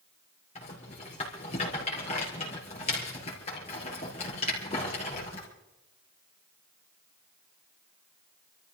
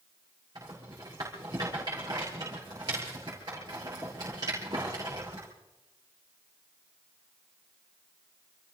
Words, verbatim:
(no speech)